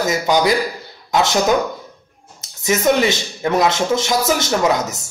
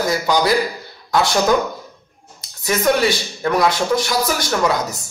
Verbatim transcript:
পাবেন আটশত ছেচল্লিশ এবং আটশত সাতচল্লিশ নম্বর হাদিস।